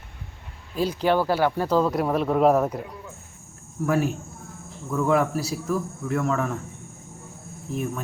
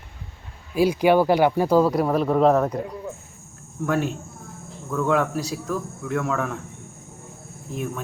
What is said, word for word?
ಇಲ್ಲಿ ಕೇಳ್ಬೇಕಲ್ರಿ ಅಪ್ನೆ ತೊಗೋಬೇಕ್ರಿ ಮೊದಲು ಗುರುಗಳು ಅದಕ್ಕೆ ರೀ. ಬನ್ನಿ ಗುರುಗಳು ಅಪ್ನೆ ಸಿಕ್ತು ವಿಡಿಯೋ ಮಾಡೋಣ. ಈ